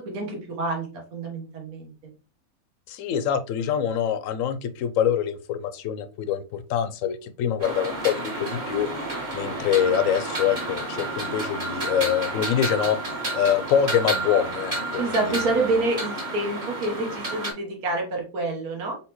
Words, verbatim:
Quindi anche più alta fondamentalmente. Sì, esatto, diciamo no, hanno anche più valore le informazioni a cui do importanza, perché prima guardavo un po' di tutto e di più, mentre adesso, ecco, cerco invece di, ehm, come si dice, no, ehm, poche ma buone, ecco. Esatto, usare bene il tempo che hai deciso di dedicare per quello, no?